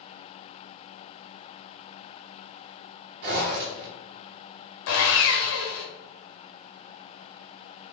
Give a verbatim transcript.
(no speech)